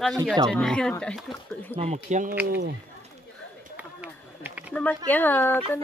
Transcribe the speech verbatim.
con giờ trời nó một kiếng nó mà kiếng à